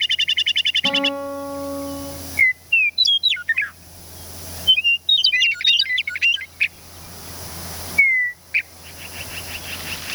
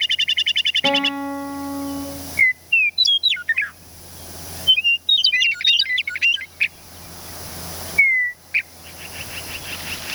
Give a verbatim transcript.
(no speech)